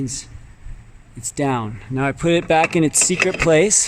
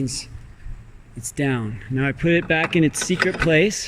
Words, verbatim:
It's down. Now I put it back in its secret place.